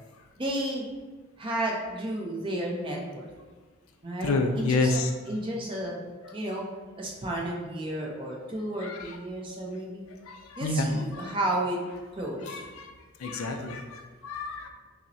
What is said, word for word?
they had grew their network, right? True. In just a, Yes. in just a you know a span of year or two or three years, so maybe you'll Yeah. see how it grows. Exactly.